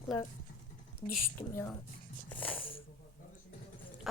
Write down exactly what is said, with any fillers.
yanlışlıkla düştüm ya.